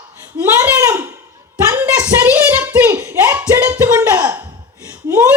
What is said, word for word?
മരണം തന്റെ ശരീരത്തിൽ ഏറ്റെടുത്തുകൊണ്ട്